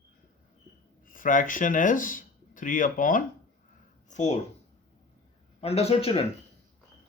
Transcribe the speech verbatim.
fraction is three upon four. Understood, children?